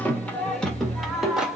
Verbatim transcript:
(no speech)